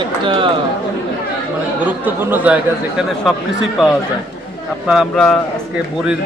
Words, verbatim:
একটা মানে গুরুত্বপূর্ণ জায়গা যেখানে সব কিছুই পাওয়া যায়। আপনার আমরা আজকে বড়ির